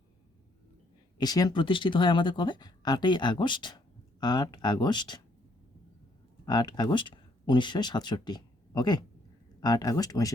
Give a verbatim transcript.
Asian প্রতিষ্ঠিত হয় আমাদের কবে? আটই আগস্ট আট আগস্ট আট আগস্ট উনিশশো সাতষট্টি। ওকে, আট আগস্ট উনিশশো